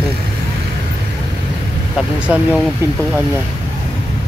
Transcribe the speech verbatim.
Tagusan yung pintuan niya.